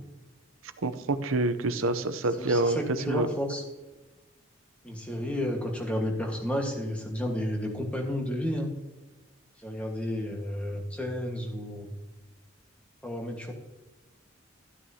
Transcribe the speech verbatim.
Je comprends que, que ça, ça, ça C'est devient c'est ça qui est bien, je peut-être. pense. Une série, euh, quand tu regardes les personnages, c'est, ça devient des, des compagnons de vie, hein. J'ai regardé euh, Friends ou How I Met Your